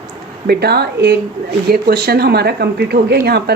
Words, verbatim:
बेटा एक ये क्वेश्चन हमारा कंप्लीट हो गया। यहाँ पर